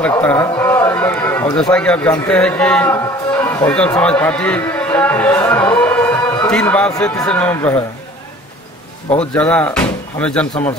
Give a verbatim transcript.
लगता है। और जैसा कि आप जानते हैं कि बहुजन समाज पार्टी तीन बार से तीसरे नंबर पर है, बहुत ज़्यादा हमें जन समर्थन